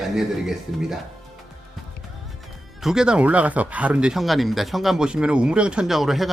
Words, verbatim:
안내해 드리겠습니다. 두 계단 올라가서 바로 이제 현관입니다. 현관 보시면 우물형 천장으로 해가